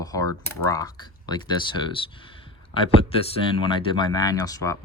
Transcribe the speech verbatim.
a hard rock like this hose. I put this in when I did my manual swap